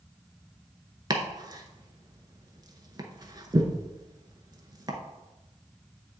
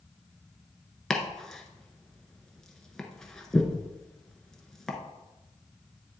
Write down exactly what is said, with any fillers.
(no speech)